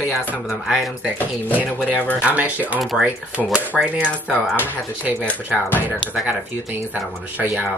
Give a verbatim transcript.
y'all some of them items that came in or whatever. I'm actually on break from work right now, so I'm gonna have to check back with y'all later because I got a few things that I want to show y'all